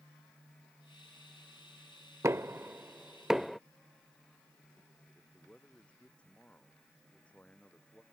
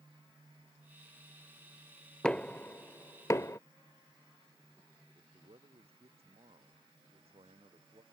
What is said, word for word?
If the weather is good tomorrow, we'll try another flight.